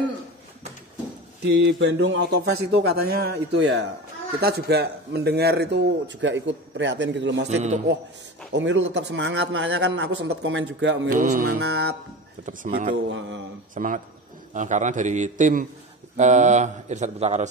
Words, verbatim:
Di Bandung Autofest itu katanya itu ya, kita juga mendengar itu juga ikut prihatin gitu loh, maksudnya hmm. gitu, oh Om Irul tetap semangat, makanya kan aku sempat komen juga Om Irul hmm. semangat, tetap semangat, gitu. semangat, nah, karena dari tim hmm. uh, Irsyad Putra Karoseri